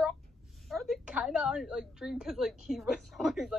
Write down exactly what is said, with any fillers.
Are they kind of on like Dream because like he was always like